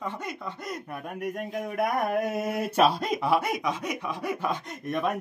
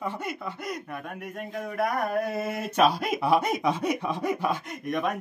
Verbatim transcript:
Nathan dicen que dura hecha. Y que